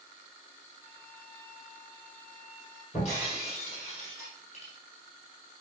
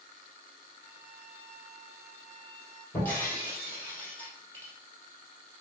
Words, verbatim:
(no speech)